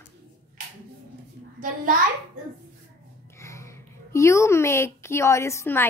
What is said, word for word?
The life is you make your smile.